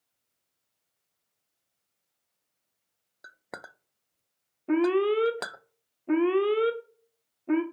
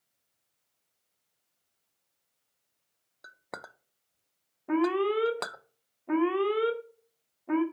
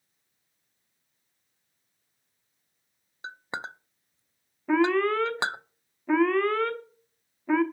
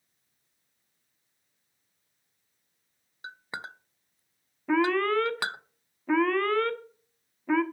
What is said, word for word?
(no speech)